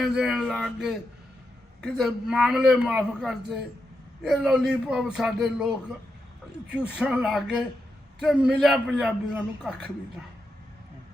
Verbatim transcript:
ਦੇਣ ਲੱਗ ਗਏ, ਕਿਤੇ ਮਾਮਲੇ ਮਾਫ ਕਰਤੇ। ਇਹ ਲੋਲੀਪੋਪ ਸਾਡੇ ਲੋਕ ਚੂਸਣ ਲੱਗ ਗਏ ਤੇ ਮਿਲਿਆ ਪੰਜਾਬੀਆਂ ਨੂੰ ਕੱਖ ਵੀ ਨਾ।